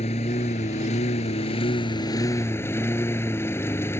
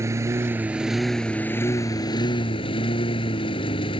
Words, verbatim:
(no speech)